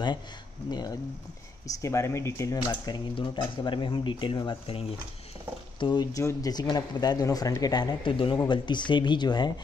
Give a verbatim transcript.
है इसके बारे में डिटेल में बात करेंगे। दोनों टायर के बारे में हम डिटेल में बात करेंगे। तो जो जैसे कि मैंने आपको बताया दोनों फ्रंट के टायर हैं, तो दोनों को गलती से भी जो है